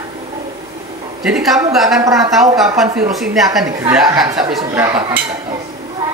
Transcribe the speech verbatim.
Jadi kamu nggak akan pernah tahu kapan virus ini akan digerakkan sampai seberapa, kamu nggak tahu.